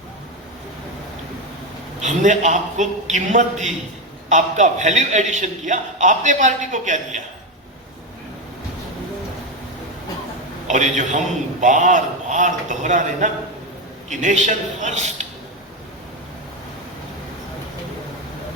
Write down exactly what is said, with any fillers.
हमने आपको कीमत दी, आपका वैल्यू एडिशन किया, आपने पार्टी को क्या दिया? और ये जो हम बार बार दोहरा रहे ना कि नेशन फर्स्ट,